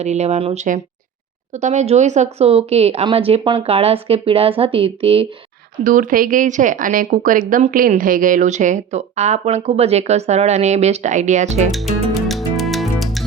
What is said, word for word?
કરી લેવાનું છે। તો તમે જોઈ શકશો કે આમાં જે પણ કાળાશ કે પીળાશ હતી તે દૂર થઈ ગઈ છે અને કુકર એકદમ ક્લીન થઈ ગયેલું છે। તો આ પણ ખૂબ જ એક સરળ અને બેસ્ટ આઈડિયા છે।